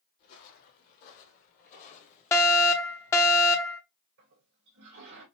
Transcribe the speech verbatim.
(no speech)